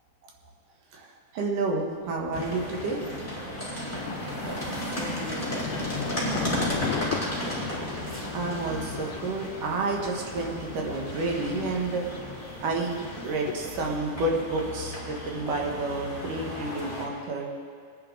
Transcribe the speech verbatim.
Hello, how are you today? I'm also good. I just went to the library and I read some good books written by the great Indian author.